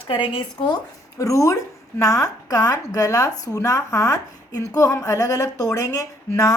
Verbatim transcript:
करेंगे इसको। रूड नाक, कान, गला, सूना, हाथ, इनको हम अलग अलग तोड़ेंगे। नाक